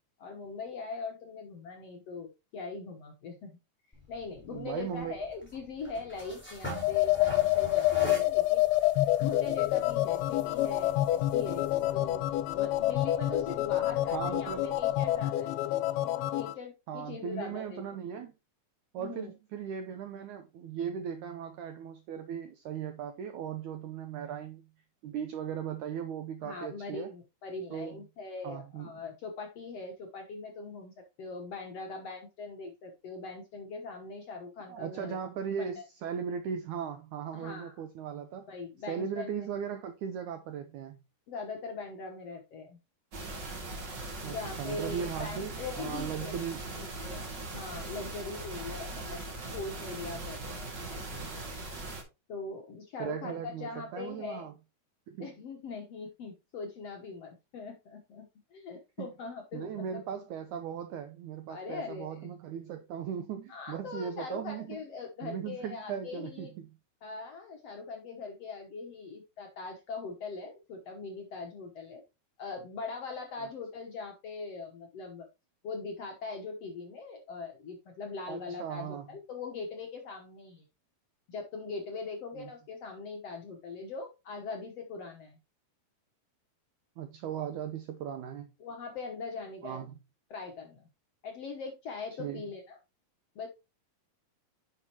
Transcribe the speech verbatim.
और मुंबई आए और तुमने घूमा नहीं तो क्या ही घूमा फिर। नहीं नहीं, घूमने भाई जैसा मुंबई। है, बिजी है लाइफ यहाँ पे, फाइनेंशियल कैपिटल है, लेकिन घूमने जैसा भी है, सिटी है, अच्छी है। तो दिल्ली में तो सिर्फ बाहर का हाँ नहीं, यहाँ पे नेचर ज्यादा है, तो नेचर की हाँ चीजें दिल्ली में ज्यादा उतना नहीं देखने। है। और फिर हम्म। फिर ये भी ना, मैंने ये भी देखा है, वहाँ का एटमोसफेयर भी सही है काफी। और जो तुमने मैराइन बीच वगैरह बताई है वो भी काफी हाँ, अच्छी है। मरीन मरीन तो लाइंस है, हाँ और चौपाटी है, चौपाटी में तुम घूम सकते हो, बांद्रा का बैंडस्टैंड देख सकते हो, बैंडस्टैंड के सामने शाहरुख खान का अच्छा, घर जहाँ पर ये बना है। सेलिब्रिटीज, हाँ हाँ हाँ, वही मैं हाँ, पूछने वाला था। वही बैंडस्टैंड सेलिब्रिटीज में वगैरह क- किस जगह पर रहते हैं? ज्यादातर बांद्रा में रहते हैं, जहाँ अच्छा, पे मतलब ये वहाँ की फैन वो भी बीच है, लग्जरी। बीच में। हाँ, लग्जरी एरिया है, स्पोर्ट्स एरिया कहते हैं। तो शाहरुख फ्लैट खान का व्लैट मिल जहाँ सकता है पे मुझे है। वहाँ? नहीं, सोचना भी मत। वहां पे नहीं, मेरे मतलब, पास पैसा बहुत है, मेरे पास अरे पैसा अरे, बहुत है, मैं खरीद सकता हूँ। हाँ बस तो ये शाहरुख बताओ खान के मुझे अ, घर मिल के सकता है आगे क्या ही, नहीं? हाँ शाहरुख खान के घर के आगे ही इसका ताज का होटल है, छोटा मिनी ताज होटल है। अ, बड़ा वाला ताज अच्छा होटल जहाँ पे अ, मतलब वो दिखाता है जो टीवी में, अ, ये मतलब लाल वाला अच्छा। ताज होटल, हाँ तो वो गेटवे के सामने ही है। जब तुम गेटवे देखोगे ना, उसके सामने ही ताज होटल है, जो आजादी से पुराना है। अच्छा, वो आजादी से पुराना है। वहां पे अंदर जाने का हाँ। ट्राई करना, एटलीस्ट एक चाय तो पी ठीक। लेना बस।